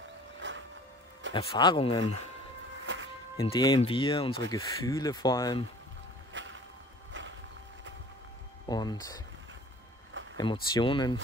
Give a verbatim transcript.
Erfahrungen, in denen wir unsere Gefühle vor allem und Emotionen